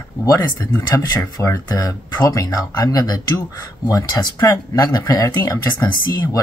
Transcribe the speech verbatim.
What is the new temperature for the probing now? I'm gonna do one test print, not gonna print everything. I'm just gonna see what